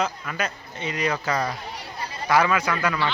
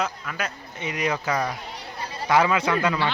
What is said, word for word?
అంటే ఇది ఒక తారుమార్ సంత అన్నమాట.